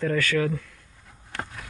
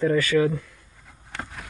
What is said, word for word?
Witerasyon.